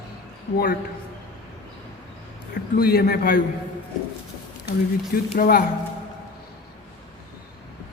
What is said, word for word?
Volt આટલું EMF આવ્યું. હવે વિદ્યુત પ્રવાહ